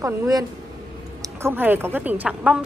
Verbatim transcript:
còn nguyên, không hề có cái tình trạng bong